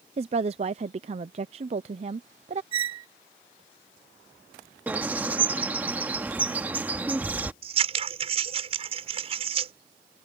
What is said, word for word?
His brother's wife had become objectionable to him, but I